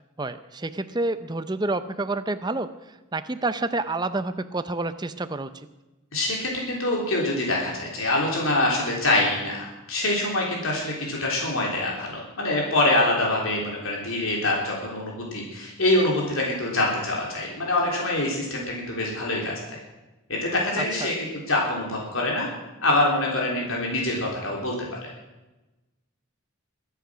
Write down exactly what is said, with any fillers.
হয়, সেক্ষেত্রে ধৈর্য ধরে অপেক্ষা করাটাই ভালো? নাকি তার সাথে আলাদাভাবে কথা বলার চেষ্টা করা উচিত? সেক্ষেত্রে কিন্তু কেউ যদি দেখা যায় যে আলোচনা আসলে চায়ই না, সেই সময় কিন্তু আসলে কিছুটা সময় দেয়া ভালো। মানে পরে আলাদাভাবে মনে করেন ধীরে তার যখন অনুভূতি, এই অনুভূতিটা কিন্তু জানতে চাওয়া যায়। মানে অনেক সময় এই সিস্টেমটা কিন্তু বেশ ভালোই কাজে দেয়। এতে দেখা যায় আচ্ছা। সে কিন্তু চাপ অনুভব করে না। আবার মনে করেন এইভাবে নিজের কথাটাও বলতে পারে।